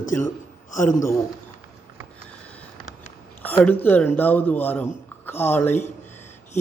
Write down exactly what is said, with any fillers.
அருந்தவும். அடுத்த ரெண்டாவது வாரம் காலை